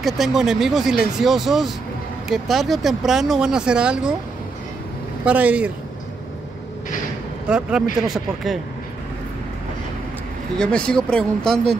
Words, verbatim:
Que tengo enemigos silenciosos que tarde o temprano van a hacer algo para herir. Realmente no sé por qué. Y yo me sigo preguntando en